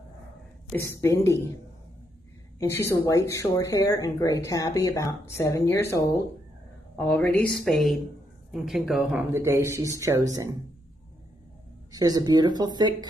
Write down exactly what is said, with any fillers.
is Bindi. And she's a white short hair and gray tabby, about seven years old, already spayed, and can go home the day she's chosen. She has a beautiful thick